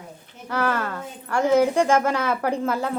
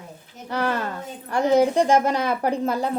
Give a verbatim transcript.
అది పెడితే దెబ్బన అప్పటికి మళ్ళీ